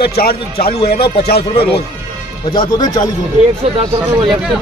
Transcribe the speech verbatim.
Charge चालू है ना पचास रुपए रोज, पचास होते चालीस होते एक सौ दस रुपए।